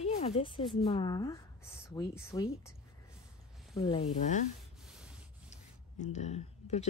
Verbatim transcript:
Yeah, this is my sweet, sweet Layla. And uh, they're just